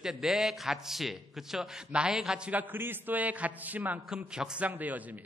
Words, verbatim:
때 내 가치, 그렇죠? 나의 가치가 그리스도의 가치만큼 격상되어집니다.